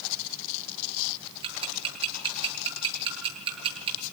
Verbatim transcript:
(no speech)